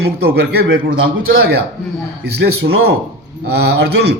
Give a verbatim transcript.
मुक्त होकर के वैकुंठ धाम को चला गया। इसलिए सुनो अर्जुन,